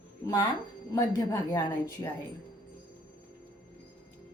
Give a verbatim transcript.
मान मध्यभागी आणायची आहे.